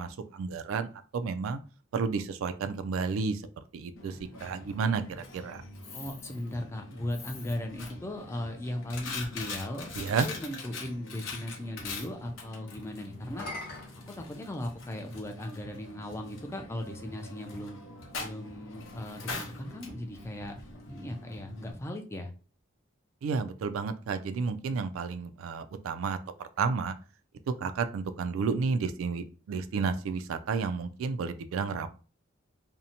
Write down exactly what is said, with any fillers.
masuk anggaran atau memang perlu disesuaikan kembali seperti itu sih, Kak. Gimana kira-kira? Oh, sebentar Kak, buat anggaran itu tuh, eee, yang paling ideal itu Ya? nentuin destinasinya dulu atau gimana nih? Karena aku takutnya kalau aku kayak buat anggaran yang ngawang gitu Kak, kalau destinasinya belum belum, eee, ditentukan kan jadi kayak ini ya Kak ya, nggak valid ya? Iya, betul banget, Kak. Jadi mungkin yang paling, eee, utama atau pertama, itu Kakak tentukan dulu nih destini destinasi wisata yang mungkin boleh dibilang ram